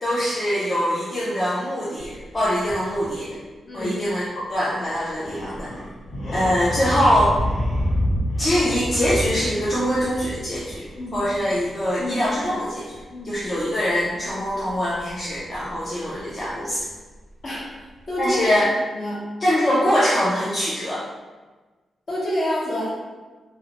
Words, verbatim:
都是有一定的目的，抱着一定的目的或一定的手段来到这个地方的。呃，最后其实一结局是一个中规中矩的结局，或者是一个意料之中的结局，就是有一个人成功通过了面试，然后进入了这家公司。但是，嗯，但这个过程很曲折。都这个样子。